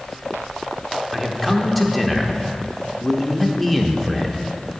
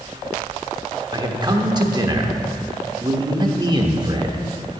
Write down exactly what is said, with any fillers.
I have come to dinner. Will you let me in, Fred?